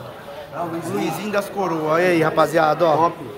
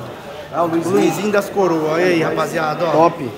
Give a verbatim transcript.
Ah, o Luizinho. O Luizinho das coroas. Olha aí, rapaziada, ó. Top.